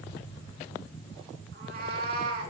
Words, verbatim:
(no speech)